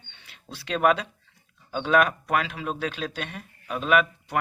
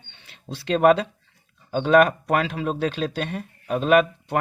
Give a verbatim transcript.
उसके बाद अगला पॉइंट हम लोग देख लेते हैं। अगला